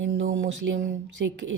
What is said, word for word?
Hindu, Muslim, Sikh